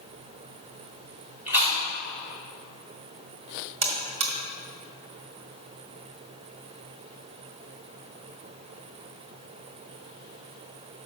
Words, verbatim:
(no speech)